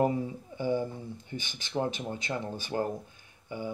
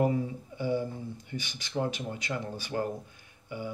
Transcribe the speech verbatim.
on um, who subscribe to my channel as well.